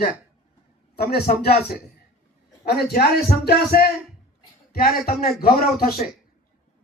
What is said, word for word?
તમને સમજાશે અને જ્યારે સમજાશે ત્યારે તમને ગૌરવ થશે